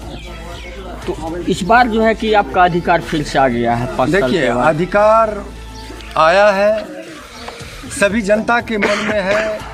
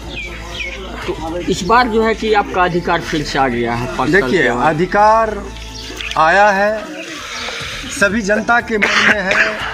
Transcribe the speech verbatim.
तो इस बार जो है कि आपका अधिकार फिर से आ गया है। देखिए, अधिकार आया है, सभी जनता के मन में है।